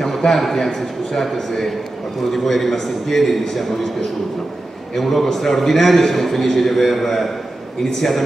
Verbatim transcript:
Siamo tanti, anzi scusate se qualcuno di voi è rimasto in piedi e gli siamo dispiaciuti. È un luogo straordinario, siamo felici di aver iniziato